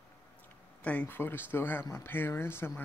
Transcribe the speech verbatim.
Thankful to still have my parents and my